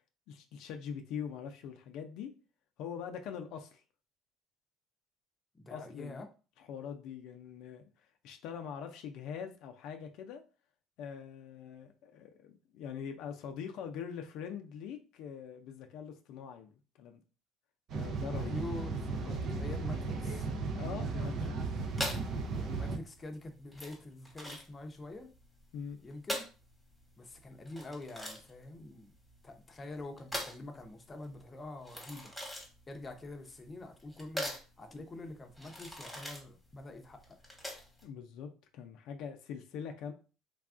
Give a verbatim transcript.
الشات جي بي تي وما اعرفش والحاجات دي، هو بقى ده كان الاصل. ده اصل يا الحوارات دي كان اشترى ما اعرفش جهاز او حاجه كده، آه، آه، يعني يبقى صديقه جيرل فريند ليك آه، بالذكاء الاصطناعي والكلام ده. ده رهيب. ايوه زي ماتريكس. اه ماتريكس كده، دي كانت بدايه الذكاء الاصطناعي شويه مم. يمكن، بس كان قديم قوي يعني فاهم. ت- تخيل هو كان بيكلمك عن المستقبل بطريقه رهيبه، ارجع كده بالسنين هتقول كل هتلاقي كل اللي كان في ماتريكس يعتبر بدأ يتحقق. بالظبط، كان حاجه سلسله كام